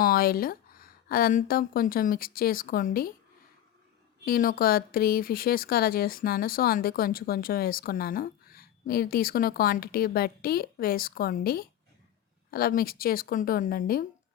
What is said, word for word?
Oil అదంతా కొంచెం mix చేసుకోండి. నేను ఒక త్రీ ఫిషెస్కి అలా చేస్తున్నాను, సో అందుకే కొంచెం కొంచెం వేసుకున్నాను. మీరు తీసుకున్న క్వాంటిటీ బట్టి వేసుకోండి. అలా మిక్స్ చేసుకుంటూ ఉండండి.